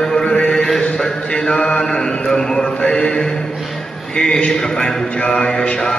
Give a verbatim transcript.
सच्चिदानंदमूर्तये ईश प्रपंचाय